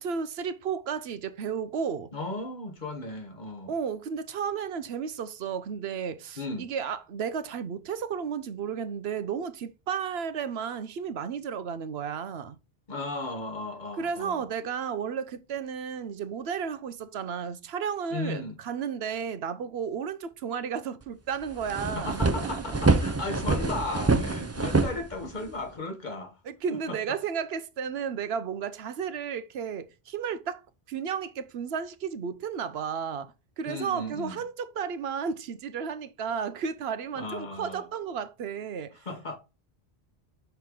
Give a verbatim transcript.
투, 쓰리, 포까지 이제 배우고, 어, 좋았네. 어. 어, 근데 처음에는 재밌었어. 근데 음. 이게 아, 내가 잘 못해서 그런 건지 모르겠는데 너무 뒷발에만 힘이 많이 들어가는 거야. 아, 아, 아, 아. 그래서 어. 내가 원래 그때는 이제 모델을 하고 있었잖아. 그래서 촬영을 음. 갔는데 나보고 오른쪽 종아리가 더 굵다는 거야. 아, 설마. 한 달 했다고 설마 그럴까? 근데 내가 생각했을 때는 내가 뭔가 자세를 이렇게 힘을 딱 균형 있게 분산시키지 못했나 봐. 음, 그래서 음, 계속 음. 한쪽 다리만 지지를 하니까 그 다리만 좀 아, 커졌던 것 같아.